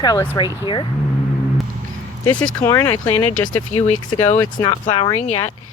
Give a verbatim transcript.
trellis right here. This is corn I planted just a few weeks ago. It's not flowering yet.